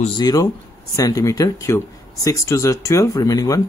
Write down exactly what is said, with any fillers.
zero centimeter cube. six to the twelve, remaining one